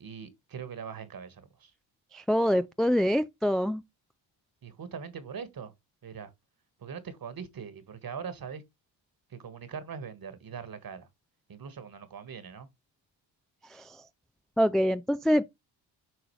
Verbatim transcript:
y creo que la vas a encabezar vos. Yo después de esto, Y justamente por esto, verá, porque no te escondiste y porque ahora sabes que comunicar no es vender y dar la cara, incluso cuando no conviene, ¿no? ok, entonces